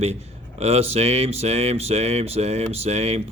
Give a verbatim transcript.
Uh, same, same, same, same, same.